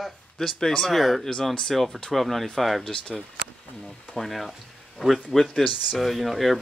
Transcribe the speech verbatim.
This base here is on sale for twelve ninety-five, just to you know point out, with with this uh, you know air